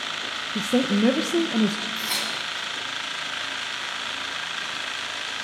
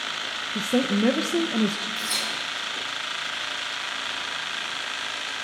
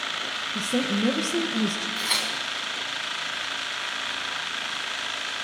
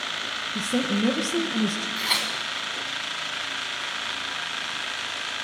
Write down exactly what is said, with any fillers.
He's saying nervously and he's